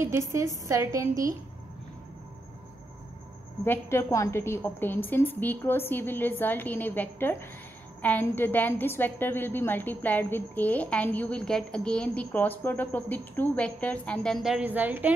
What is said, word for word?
This is certainly vector quantity obtained, since B cross C will result in a vector, and then this vector will be multiplied with A, and you will get again the cross product of the two vectors, and then the resultant